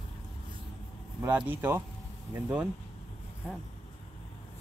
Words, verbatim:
Mula dito, hanggang doon. Ayan.